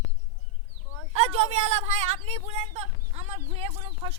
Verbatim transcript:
জমি আলা ভাই আপনি বলেন তো আমার ভুঁয়ে কোনো ফসল